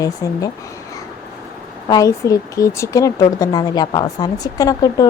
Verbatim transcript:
എൻ്റെ റൈസിലേക്ക് ചിക്കൻ ഇട്ട് കൊടുത്തിട്ടുണ്ടായിരുന്നില്ല. അപ്പോൾ അവസാനം ചിക്കനൊക്കെ ഇട്ട്